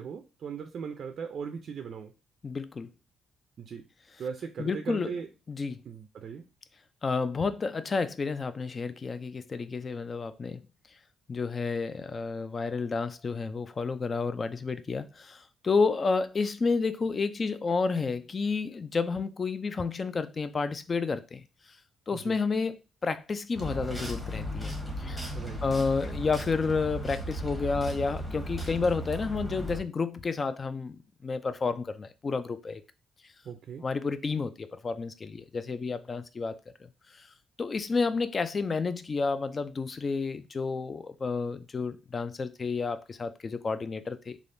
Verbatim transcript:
हो, तो अंदर से मन करता है और भी चीज़ें बनाऊँ। बिल्कुल, जी, तो ऐसे बिल्कुल। करते-करते जी। हुँ, बताइए? अ, बहुत अच्छा एक्सपीरियंस आपने शेयर किया कि किस तरीके से मतलब आपने जो है अ, वायरल डांस जो है वो फ़ॉलो करा और पार्टिसिपेट किया। तो अ, इसमें देखो एक चीज़ और है कि जब हम कोई भी फंक्शन करते हैं, पार्टिसिपेट करते हैं, तो उसमें जी, हमें प्रैक्टिस की बहुत ज़्यादा ज़रूरत रहती है। राइट। अ, या फिर प्रैक्टिस हो गया या क्योंकि कई बार होता है ना हम जो जैसे ग्रुप के साथ हम में परफ़ॉर्म करना है, पूरा ग्रुप है एक। ओके। हमारी पूरी टीम होती है परफॉर्मेंस के लिए, जैसे अभी आप डांस की बात कर रहे हो। तो इसमें आपने कैसे मैनेज किया मतलब दूसरे जो अ, जो डांसर थे या आपके साथ के जो कोऑर्डिनेटर थे,